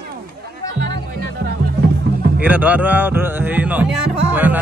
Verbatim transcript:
Kira doa doa hei no.